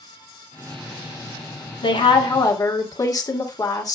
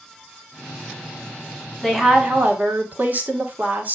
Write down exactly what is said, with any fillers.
They had, however, replaced in the flask